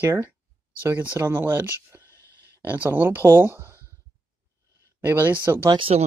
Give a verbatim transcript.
here so we can sit on the ledge. And it's on a little pole made by these black cylinder.